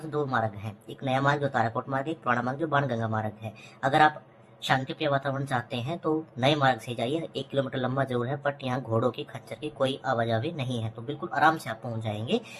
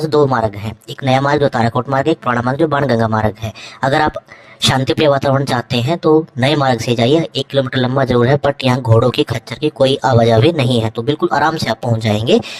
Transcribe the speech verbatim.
दो मार्ग हैं, एक नया मार्ग जो ताराकोट मार्ग, एक पुराना मार्ग जो बाणगंगा मार्ग है। अगर आप शांतिप्रिय वातावरण चाहते हैं तो नए मार्ग से जाइए। एक किलोमीटर लंबा जरूर है बट यहाँ घोड़ों की, खच्चर की कोई आवाजाही नहीं है, तो बिल्कुल आराम से आप पहुंच जाएंगे।